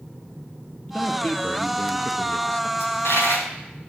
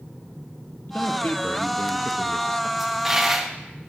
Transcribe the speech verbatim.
It's not cheaper.